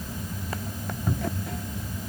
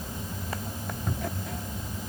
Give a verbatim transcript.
(no speech)